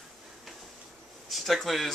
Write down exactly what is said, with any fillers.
She technically is